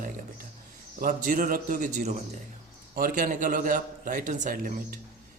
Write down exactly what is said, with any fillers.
आएगा बेटा। अब आप जीरो रखते हो कि जीरो बन जाएगा। और क्या निकालोगे आप, राइट हैंड साइड लिमिट,